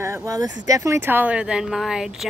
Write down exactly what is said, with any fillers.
Uh, well, this is definitely taller than my